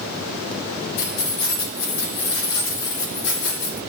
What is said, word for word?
(no speech)